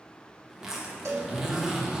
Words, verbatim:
(no speech)